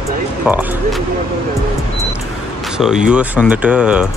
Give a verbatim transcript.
so US வந்துட்டு